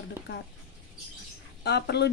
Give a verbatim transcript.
terdekat. Uh, perlu